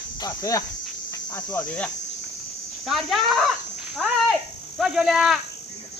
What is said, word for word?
પાસે આ શું આવ્યું કાઢ્યા એ તો જો લ્યા